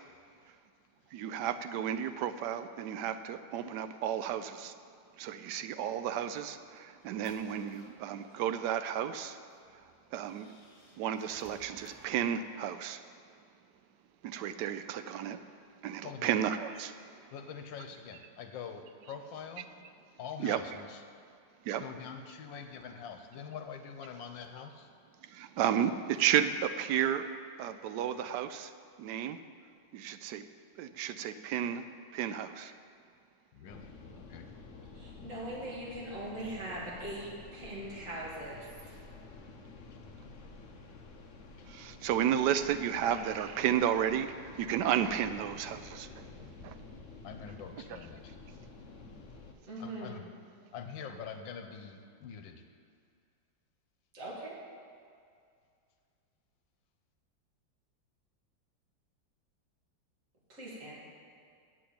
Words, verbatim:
You have to go into your profile and you have to open up all houses. So you see all the houses, and then when you um, go to that house, um, one of the selections is pin house. It's right there, you click on it, and it'll pin the house. Let, let me try this again. I go profile, all houses, yep. Yep. Go down to a given house. Then what do I do when I'm on that house? Um, it should appear uh, below the house name. You should say, it should say pin, pin house. Really? Okay. Knowing that you can only have eight pinned houses. So in the list that you have that are pinned already, you can unpin those houses. I'm going to go experiment. Mm-hmm. I'm, I'm, I'm here, but I'm going to be muted. Okay. Please end.